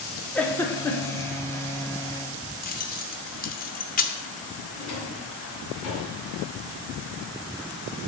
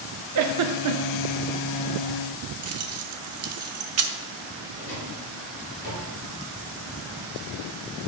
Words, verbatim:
(no speech)